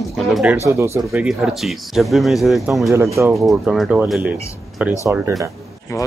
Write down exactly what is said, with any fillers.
मतलब डेढ़ सौ दो सौ रुपए की हर चीज। जब भी मैं इसे देखता हूँ मुझे लगता है वो टोमेटो वाले लेस, पर ये सॉल्टेड है।